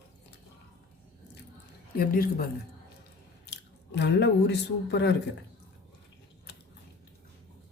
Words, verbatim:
எப்படி இருக்குது பாருங்க, நல்லா ஊறி சூப்பராக இருக்குது.